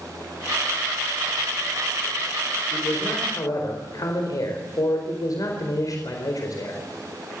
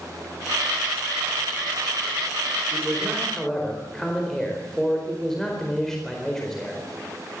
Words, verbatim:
It was not, however, common air, for it was not diminished by nitrous air.